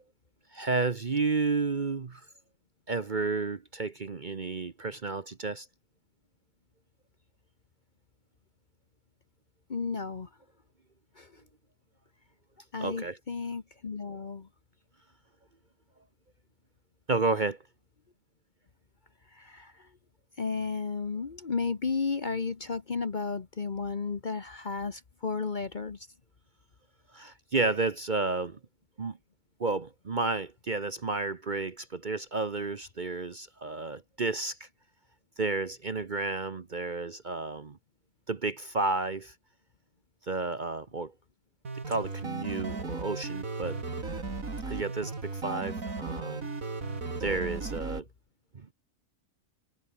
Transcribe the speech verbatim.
Have you ever taken any personality test? No, I Okay. think no. No, go ahead. Um, maybe are you talking about the one that has four letters? Yeah, that's um m- well, my yeah, that's Meyer Briggs, but there's others. There's uh DISC, there's Enneagram, there's um the Big Five, the um or they call it Canoe or Ocean, but yeah, there's the Big Five. Um, there is uh